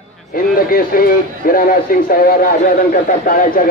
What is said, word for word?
हिंद केसरी वीरांना सिंग सहवारला अभिवादन करतात टाळ्याच्या